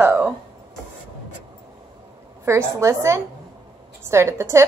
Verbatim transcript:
Oh. First listen, start at the tip.